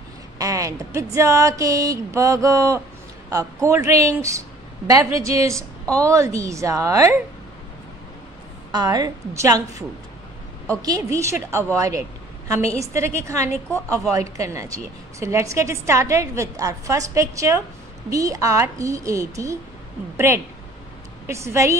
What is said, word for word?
and the pizza, cake, burger, uh, cold drinks, beverages, all these are are junk food. Okay, we should avoid it. हमें इस तरह के खाने को avoid करना चाहिए. So let's get started with our first picture. B R E A T, bread. It's very